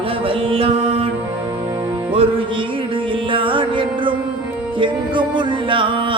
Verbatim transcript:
வல்லான் ஒரு ஈடு இல்லான் என்றும் எங்கும் உள்ளான்.